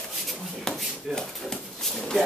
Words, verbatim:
Yeah. Yeah.